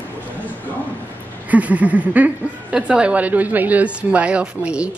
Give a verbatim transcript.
That's all I wanted was my little smile from my eat.